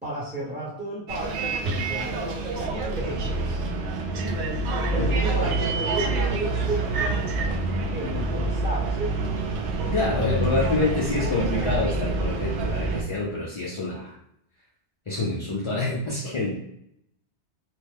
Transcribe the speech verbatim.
para cerrar todo el parque. Claro, probablemente sí es complicado estar con el tema cristiano, pero sí es una es un insulto a la demás gente.